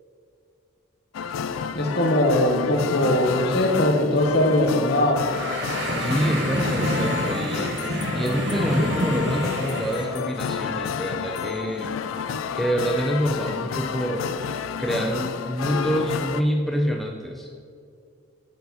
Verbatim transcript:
Es como un poco, no sé, como que todo está relacionado. Sí, es perfecto. Y, y es impresionante como vemos como todas las combinaciones, de verdad que, que de verdad me han esforzado mucho por crear mundos muy impresionantes.